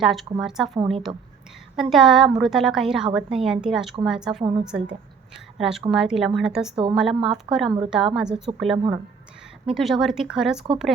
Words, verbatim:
राजकुमारचा phone येतो, पण त्या अमृताला काही राहत नाही आणि ती राजकुमारचा फोन उचलते. राजकुमार तिला म्हणत असतो, मला माफ कर अमृता, माझं चुकलं म्हणून. मी तुझ्यावरती खरंच खूप प्रेम